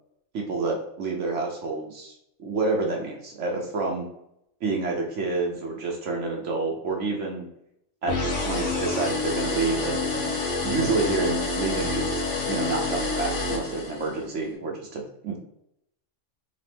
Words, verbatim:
people that leave their households, whatever that means, uh, from being either kids or just turned an adult, or even at this point decided they're going to leave. And usually hearing leaving is, you know, not coming back unless there's an emergency or just to